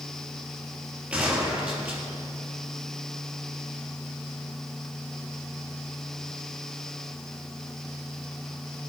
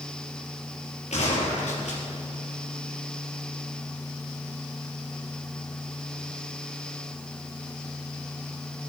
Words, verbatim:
(no speech)